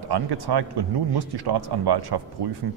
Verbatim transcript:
angezeigt und nun muss die Staatsanwaltschaft prüfen,